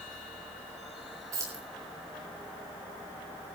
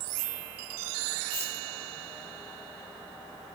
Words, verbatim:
(no speech)